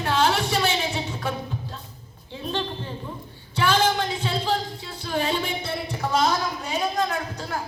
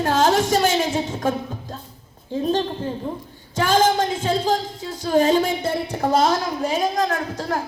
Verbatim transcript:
ఆలస్యమైన ఎందుకు ప్రభు? చాలా మంది సెల్ ఫోన్స్ చూస్తూ హెల్మెట్ ధరించక వాహనం వేగంగా నడుపుతున్న